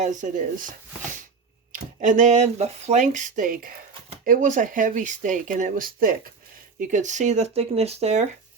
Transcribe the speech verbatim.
as it is. And then the flank steak. It was a heavy steak and it was thick. You could see the thickness there.